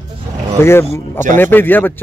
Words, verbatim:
तो ये अपने पे ही दिया बच्चे